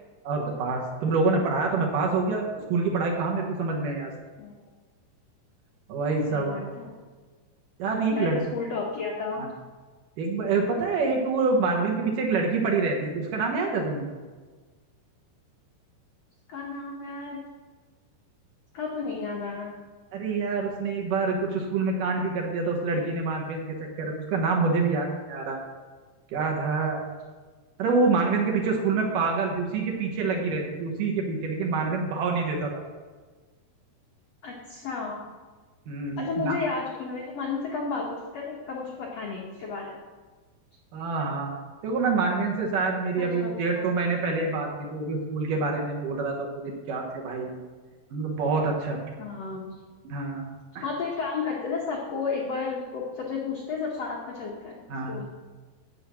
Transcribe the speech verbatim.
अब पास तुम लोगों ने पढ़ाया तो मैं पास हो गया, स्कूल की पढ़ाई कहाँ मेरे को समझ में आई आज तक। वही सब यार, नहीं लड़की स्कूल टॉप किया था एक, पता है एक वो बारहवीं के पीछे एक लड़की पड़ी रहती थी, उसका नाम याद है तुम्हें? उसका नाम यार उसका तो नहीं याद आ रहा। अरे यार उसने एक बार कुछ स्कूल में कांड भी कर दिया था उस लड़की ने मानवीन के चक्कर में, उसका नाम मुझे भी याद नहीं आ रहा क्या था। अरे वो मानवीन के पीछे स्कूल में पागल थी, उसी के पीछे लगी रहती थी, उसी के पीछे, लेकिन मानवीन भाव नहीं देता था। अच्छा अच्छा मुझे याद क्यों है, मन से कम बात हो सकता है, कब मुझे पता नहीं इसके बारे में। हाँ हाँ देखो मैं मानवीन से शायद मेरी अभी डेढ़ दो महीने पहले बात की थी, तो स्कूल के बारे में बोल रहा था, वो दिन क्या थे भाई, मतलब बहुत अच्छा। हाँ हाँ हाँ तो एक काम करते हैं सबको एक बार सबसे पूछते हैं, सब साथ में चलते हैं। हाँ